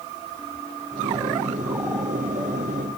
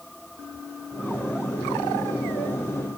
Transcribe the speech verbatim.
(no speech)